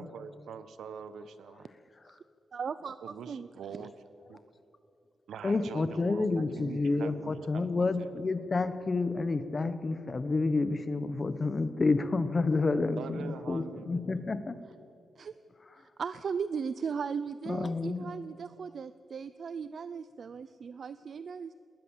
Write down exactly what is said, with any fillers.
کنم سانا رو بشنم اون این فاطمه بگیم چیزیه. فاطمه باید یه ده کیلو انیس ده کیلو سبزی بگیره بشینه با فاطمه دیتام رده بدن آخه میدونی چه حال میده؟ این حال میده خودت دیتایی نداشته باشی، حاشیه‌ای نداشته